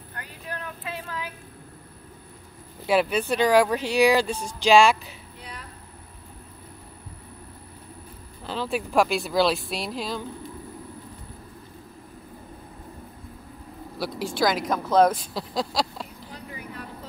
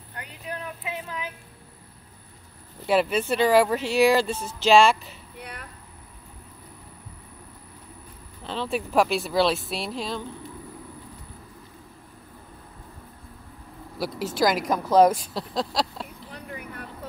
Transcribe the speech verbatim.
Are you doing okay, Mike? We got a visitor over here. This is Jack. Yeah. I don't think the puppies have really seen him. Look, he's trying to come close.